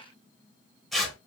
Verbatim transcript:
(no speech)